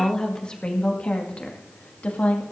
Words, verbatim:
all have this rainbow character, defying